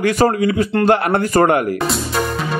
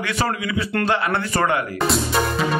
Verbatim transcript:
Resound వినిపిస్తుందా అన్నది చూడాలి.